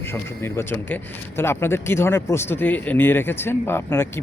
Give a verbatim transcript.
সংসদ নির্বাচনকে, তাহলে আপনাদের কী ধরনের প্রস্তুতি নিয়ে রেখেছেন বা আপনারা কী